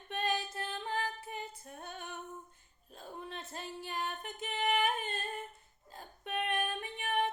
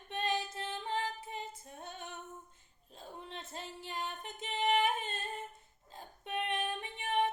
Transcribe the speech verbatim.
በተመከተው ለእውነተኛ ፍቅር